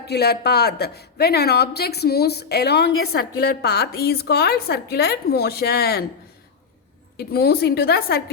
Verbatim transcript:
circular path. When an object moves along a circular path is called circular motion. It moves into the circular